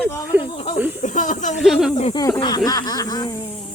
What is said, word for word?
Mama sa mukha. Mama sa mukha.